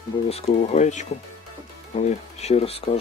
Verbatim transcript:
обов'язково гаєчку, але ще раз скажу,